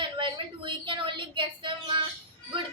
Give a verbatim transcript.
environment, we can only get some uh, good